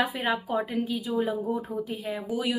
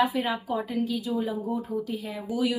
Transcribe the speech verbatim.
या फिर आप कॉटन की जो लंगोट होती है वो यूज